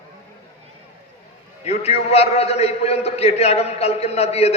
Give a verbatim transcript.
ইউটিউবাররা যেন এই পর্যন্ত কেটে আগামী কালকে না দিয়ে